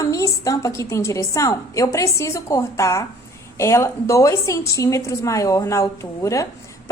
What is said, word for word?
A minha estampa aqui tem direção, eu preciso cortar ela dois centímetros maior na altura,